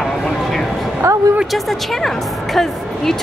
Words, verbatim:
I won a champs. Oh, we were just a champs, because you